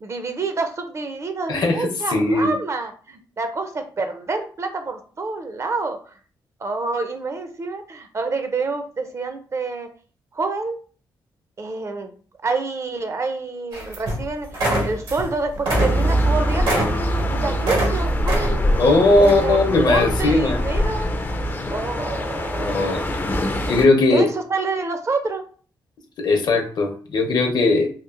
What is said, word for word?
divididos, subdivididos en muchas Sí, ramas. La cosa es perder plata por todos lados. Oh, y más encima, ahora que tenemos un presidente joven, eh, hay, hay, reciben el sueldo después que termina su gobierno, muchas veces un sueldo oh, que más enorme de encima. dinero. Oh, yo creo y que eso sale de nosotros. exacto, yo creo que